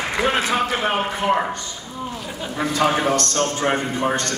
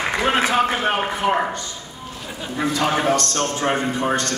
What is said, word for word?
We're going to talk about cars. We're going to talk about self-driving cars today.